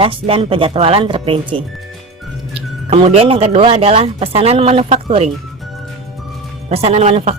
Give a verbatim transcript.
dan penjadwalan terperinci. Kemudian yang kedua adalah pesanan manufacturing. Pesanan manufaktur